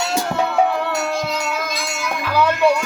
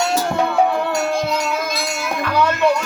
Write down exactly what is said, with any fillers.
আমার বউ